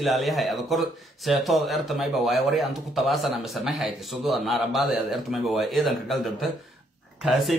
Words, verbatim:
ilaaliyahay aba kor seeto erta mayba way wari antu ku tabaasana mise ma haytay sidoo naarabada erta mayba way eedanka galdanta kaasi